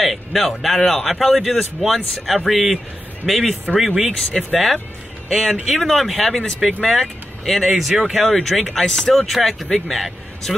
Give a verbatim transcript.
Hey, no, not at all. I probably do this once every maybe three weeks, if that. And even though I'm having this Big Mac in a zero calorie drink, I still track the Big Mac. So